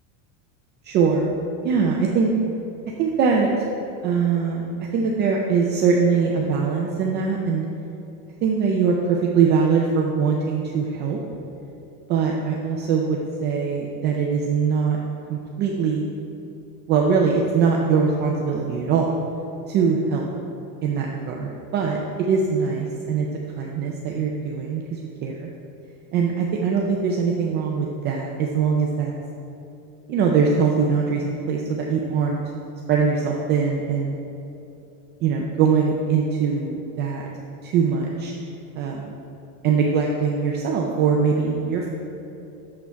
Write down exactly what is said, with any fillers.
Sure. Yeah, I think I think that, uh, I think that there is certainly a balance in that, and I think that you are perfectly valid for wanting to help, but I also would say that it is not completely well, really, it's not your responsibility at all to help in that regard, but it is nice and it's a kindness that you're doing because you care, and I think I don't think there's anything wrong with that as long as that's you know, there's healthy boundaries in place so that you aren't spreading yourself thin and, you know, going into that too much, um, and neglecting yourself or maybe your